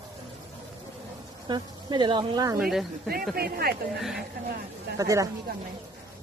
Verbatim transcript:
ไม่เดี๋ยวรอข้างล่างมันเดี๋ยวไม่ไม่ถ่ายตรงนี้ข้างล่างถ่ายตรงนี้ก่อนไหม